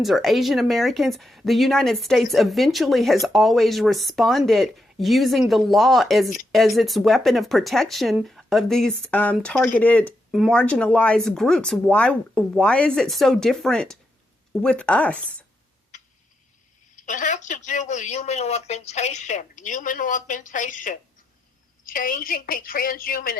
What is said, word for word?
or Asian Americans, the United States eventually has always responded using the law as, as its weapon of protection of these um, targeted marginalized groups. Why, why is it so different with us? It has to do with human augmentation, human augmentation, changing, transhuman